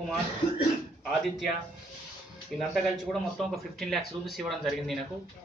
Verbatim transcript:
కుమార్, ఆదిత్య వీళ్ళంతా కలిసి కూడా మొత్తం ఒక ఫిఫ్టీన్ ల్యాక్స్ రూపీస్ ఇవ్వడం జరిగింది నాకు.